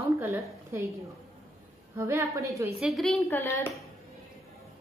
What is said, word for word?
Brown colour થઈ ગયો. હવે આપણે જોઈશે ગ્રીન કલર.